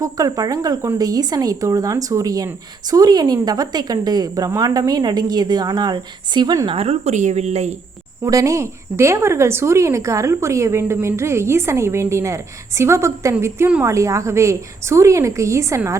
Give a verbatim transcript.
பூக்கள் பழங்கள் கொண்டு ஈசனை தொழுதான் சூரியன். சூரியனின் தவத்தை கண்டு பிரம்மாண்டமே நடுங்கியது. ஆனால் சிவன் அருள் புரியவில்லை. உடனே தேவர்கள் சூரியனுக்கு அருள் புரிய வேண்டும் என்று ஈசனை வேண்டினர். சிவபக்தன் வித்யுன்மாலி ஆகவே சூரியனுக்கு ஈசன்